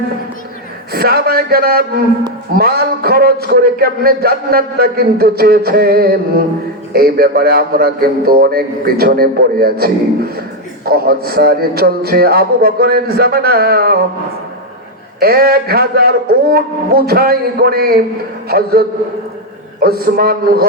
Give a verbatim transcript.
সাহাবায়ে কেরাম মাল খরচ করে কেমনে জান্নাতটা কিন্তু চেয়েছেন, এই ব্যাপারে আমরা কিন্তু অনেক পিছনে পড়ে আছি। কহত সারি চলছে আবু বকরের জামানা, এক হাজার উট বুঝাই করে হযরত উসমান